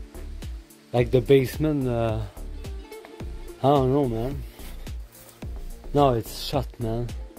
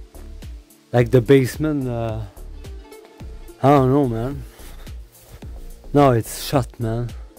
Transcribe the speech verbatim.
like the basement, uh, I don't know, man. No, it's shut, man.